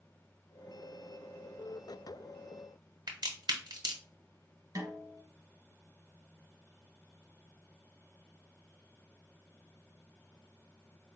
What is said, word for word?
(no speech)